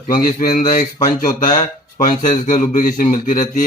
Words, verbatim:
क्योंकि इसके अंदर एक स्पंज होता है, स्पंज से इसको लुब्रिकेशन मिलती रहती है।